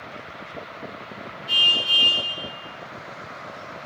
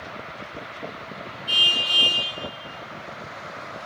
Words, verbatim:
(no speech)